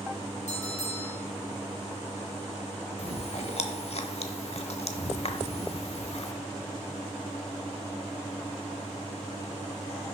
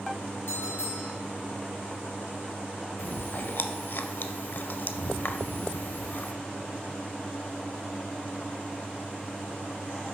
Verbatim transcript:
(no speech)